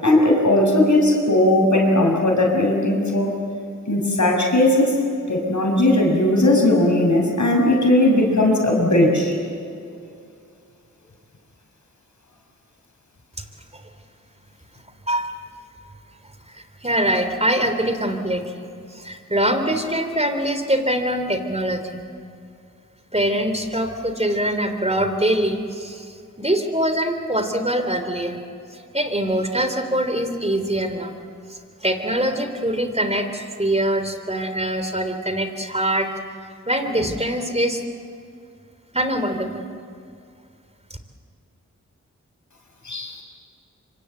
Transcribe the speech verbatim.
and it also gives hope and comfort that we are looking for. In such cases, technology reduces loneliness and it really becomes a bridge. Yeah, right. I agree completely. Long distance families depend on technology. Parents talk to children abroad daily. This wasn't possible earlier, and emotional support is easier now. Technology truly connects fears when, uh, sorry, connects hearts when distance is unavoidable.